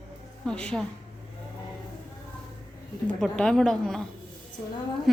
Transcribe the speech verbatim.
ਅੱਛਾ ਦੁਪੱਟਾ ਬੜਾ ਸੋਹਣਾ ਸੋਹਣਾ ਵਾ।